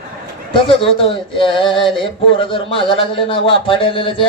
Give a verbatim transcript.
तसंच होतं. पोरं जर मागा लागले ना वाफाड्याला